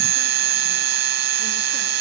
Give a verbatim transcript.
(no speech)